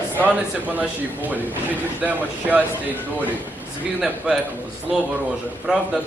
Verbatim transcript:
Станеться по нашій волі, що діждемо щастя й долі, згине пекло, зло вороже, правда